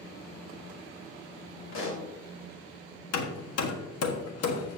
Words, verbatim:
(no speech)